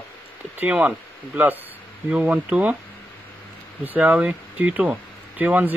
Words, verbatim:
T one plus U one two يساوي T two T one